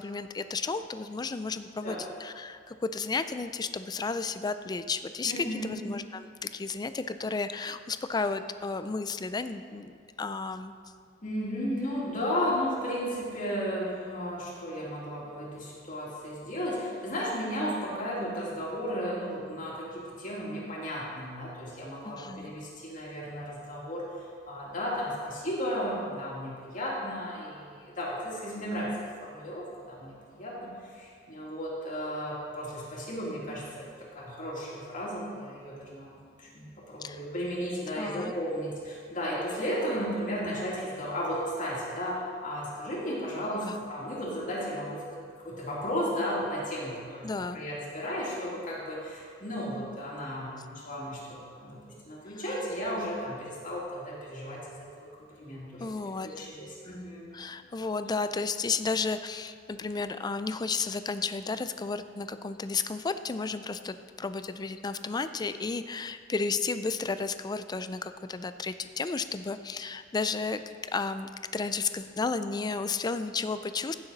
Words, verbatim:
момент это шоу, то, возможно, можем попробовать какое-то занятие найти, чтобы сразу себя отвлечь. Вот есть какие-то, Мгм. возможно, такие занятия, которые успокаивают, э, мысли, да, н ам, Мгм. Ну да, ну, в принципе, а, что я могла бы в этой ситуации сделать? Ты знаешь, меня успокаивают разговоры, ну, вот на какие-то темы мне понятные, да, то есть я могла бы мгм, перевести, наверное, разговор, а, да, там, спасибо, да, мне приятно, и да, вот, кстати, мне нравится эта формулировка, да, мне приятно. Э, вот, э, просто спасибо, мне кажется, это такая хорошая фраза, я ее должна, в общем, попробую применить, да, и так, запомнить. Да, и после этого, например, начать разговор. А вот, кстати, да, а скажи мне, да, пожалуйста, там, и вот задать ему вот как- какой-то вопрос, да, вот на тему, которую ты да, например, разбираешь, чтобы как бы, ну, вот она начала мне что-то там, допустим, отвечать, и я уже там перестала тогда переживать из-за этого комплимент. Тоже вот. переключилась. Мгм. Вот, да, то есть если даже, например, а, не хочется заканчивать, да, разговор на каком-то дискомфорте, можно просто попробовать ответить на автомате и перевести быстро разговор тоже на какую-то, да, третью тему, чтобы даже, как, ам, как ты раньше сказала, не успела ничего почувствовать,